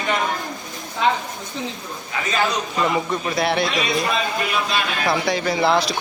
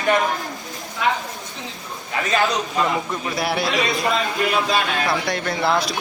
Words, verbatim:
ముగ్గు ఇప్పుడు తయారైతుంది, అంత అయిపోయింది లాస్ట్.